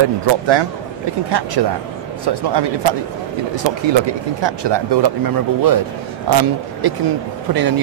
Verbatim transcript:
and drop down, it can capture that. So it's not having, in fact, it, you know, it's not keylogger, it can capture that and build up your memorable word. Um, it can put in a new